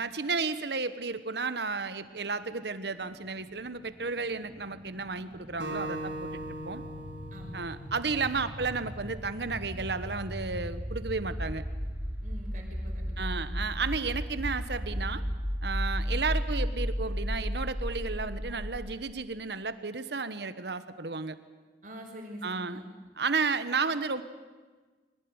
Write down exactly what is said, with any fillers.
சின்ன வயசுல எப்படி இருக்கும்னா, நான் எப் எல்லாத்துக்கும் தெரிஞ்சது தான். சின்ன வயசுல நம்ம பெற்றோர்கள் எனக்கு நமக்கு என்ன வாங்கி குடுக்குறாங்களோ, அத தான் போட்டுட்டுருப்போம். அ ஆமா. அதுவும் இல்லாம அப்பலாம் நமக்கு வந்து தங்க நகைகள் அதெல்லாம் வந்து குடுக்கவே மாட்டாங்க. ம். கண்டிப்பா, ஆ, கண்டிப்பா. அ ஆனா எனக்கு என்ன ஆசை அப்டின்னா, ஆ எல்லாருக்கும் எப்படி இருக்கும் அப்டின்னா, என்னோட தோழிகள்லாம் வந்துட்டு நல்லா ஜிகு ஜிகுன்னு நல்லா பெருசா அணியறக்கு தான் ஆசைப்படுவாங்க. ஆ சரிங்க, ஆ சரிங்க. ஆனா நான் வந்து ரொம்